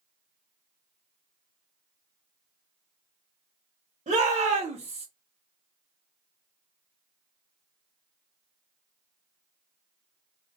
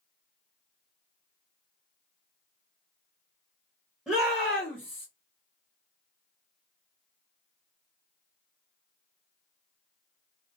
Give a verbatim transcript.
Loose!